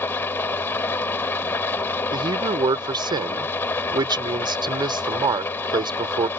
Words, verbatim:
The Hebrew word for sin, which means to miss the mark placed before